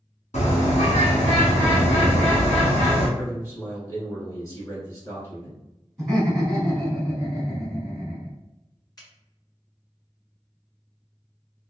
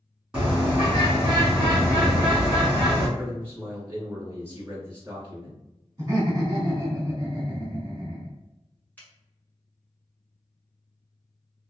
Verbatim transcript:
Harding smiled inwardly as he read this document.